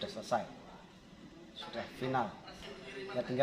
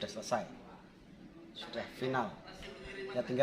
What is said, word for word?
sudah selesai, sudah final, ya tinggal